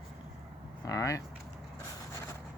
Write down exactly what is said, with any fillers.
All right.